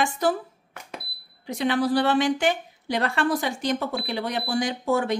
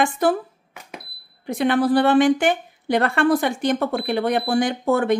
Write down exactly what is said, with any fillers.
Custom, presionamos nuevamente, le bajamos al tiempo porque le voy a poner por veinte.